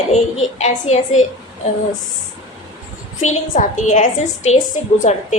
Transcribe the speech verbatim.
ये ऐसे ऐसे फीलिंग्स आती है, ऐसे स्टेज से गुजरते